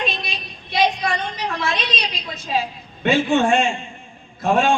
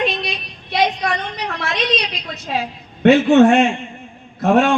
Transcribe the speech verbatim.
कहेंगे क्या इस कानून में हमारे लिए भी कुछ है? बिल्कुल है, घबराओ